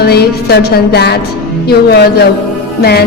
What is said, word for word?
believe certain that you were the man